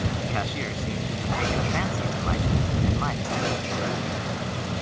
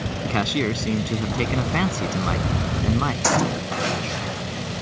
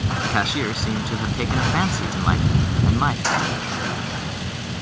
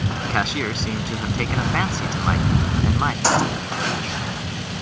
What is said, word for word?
The cashier seemed to have taken a fancy to Mike and Mike.